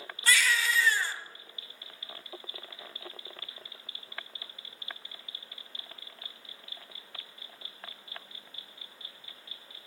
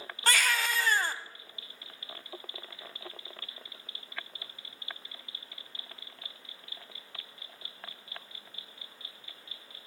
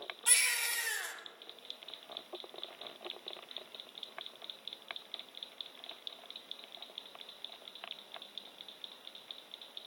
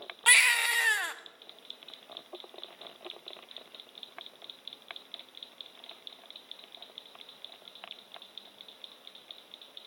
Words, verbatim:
(no speech)